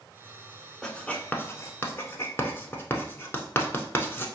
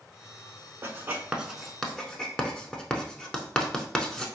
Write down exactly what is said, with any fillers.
(no speech)